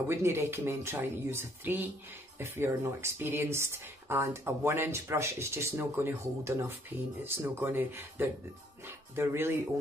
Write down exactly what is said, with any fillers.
I wouldn't recommend trying to use a three if you're not experienced, and a one inch brush is just not going to hold enough paint. It's not going to, they're, they're really only